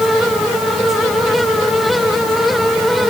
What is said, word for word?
(no speech)